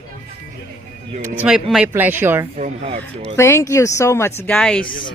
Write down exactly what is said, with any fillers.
It's my, my pleasure. From heart. Thank you so much, guys.